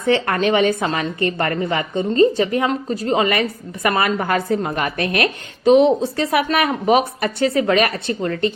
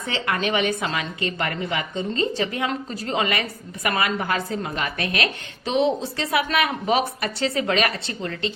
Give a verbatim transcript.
से आने वाले सामान के बारे में बात करूंगी। जब भी हम कुछ भी ऑनलाइन सामान बाहर से मंगाते हैं तो उसके साथ ना बॉक्स अच्छे से बढ़िया अच्छी क्वालिटी